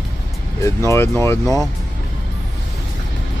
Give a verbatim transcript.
Едно, едно, едно.